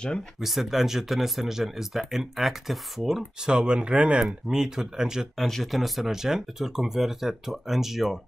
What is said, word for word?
We said angiotensinogen is the inactive form. So when renin meet with angiotensinogen, it will convert it to angio